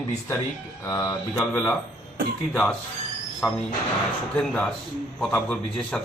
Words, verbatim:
বিশ তারিখ বিকালবেলা ইতি দাস, স্বামী সুখেন দাস প্রতাপগড় ব্রিজের সাথে